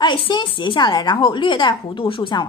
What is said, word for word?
哎，先斜下来，然后略带弧度竖向